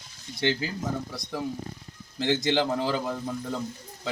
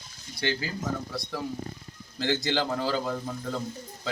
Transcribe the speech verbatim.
జై భీమ్. మనం ప్రస్తుతం మెదక్ జిల్లా మనోహరాబాద్ మండలం